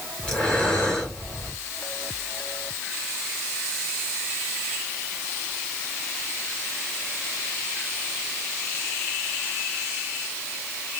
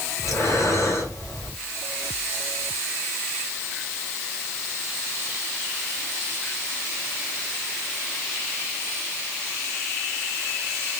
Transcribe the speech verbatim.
(no speech)